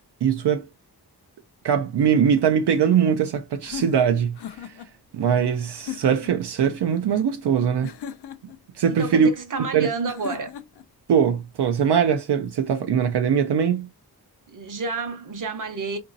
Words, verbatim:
Isso é, ca- me, me tá me pegando muito essa praticidade. Mas surf, surf é muito mais gostoso, né? Você Então quer dizer preferiu. que você está malhando agora. Tô, tô. Você malha? Você, você tá indo na academia também? Já, já malhei.